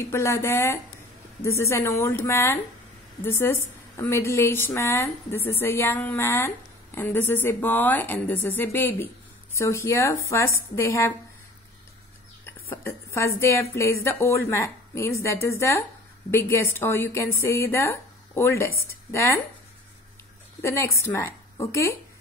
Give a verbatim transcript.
people are there. This is an old man. This is a middle-aged man. This is a young man. And this is a boy. And this is a baby. So here first they have first they have placed the old man. Means that is the biggest, or you can say the oldest. Then the next man. Okay.